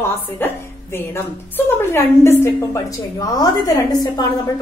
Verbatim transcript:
മാസിക വേണം. സോ നമ്മൾ രണ്ട് സ്റ്റെപ്പും പഠിച്ചു കഴിഞ്ഞു. ആദ്യത്തെ രണ്ട് സ്റ്റെപ്പാണ് നമ്മൾ